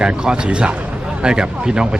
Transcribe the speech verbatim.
การเคาะศีรษะให้กับพี่น้องประชาชน